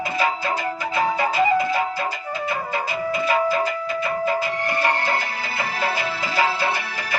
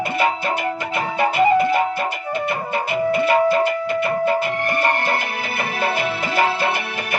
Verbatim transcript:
(no speech)